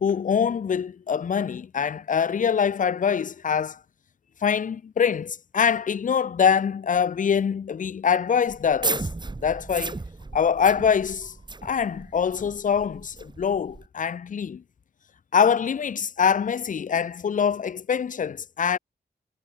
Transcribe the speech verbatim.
who own with uh, money and uh, real life advice has fine prints and ignore than uh, we en- we advise the others. That's why our advice and also sounds blown and clean. Our limits are messy and full of expansions and